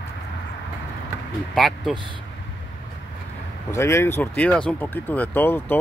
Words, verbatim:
impactos. Pues ahí vienen surtidas un poquito de todo, todo.